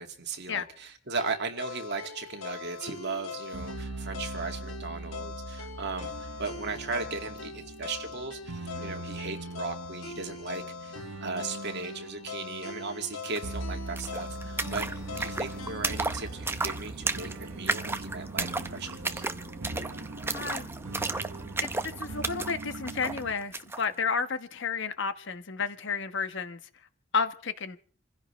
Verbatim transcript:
and see, Yeah. like 'cause I I know he likes chicken nuggets, he loves, you know, french fries from McDonald's, um, but when I try to get him to eat his vegetables, you know, he hates broccoli, he doesn't like, uh, spinach or zucchini. I mean, obviously, kids don't like that stuff, but do you think there are any tips you can give me to make a meal that he might like with vegetables? Um, it's this is a little bit disingenuous, but there are vegetarian options and vegetarian versions of chicken